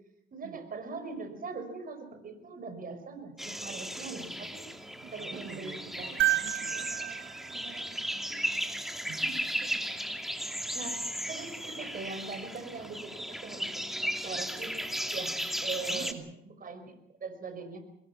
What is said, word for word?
Maksudnya kayak padahal di Indonesia harusnya hal seperti itu udah biasa nggak sih? Harusnya ya, tapi kita jadi memberitakan. Nah, kan itu tuh yang tadi kan yang begitu eksplorasi ya, eh, bukain pintu dan sebagainya.